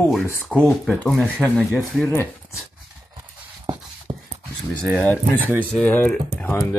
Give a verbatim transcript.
Skåpet om jag känner Jeffrey rätt. Nu ska vi se här. Nu ska vi se här. Han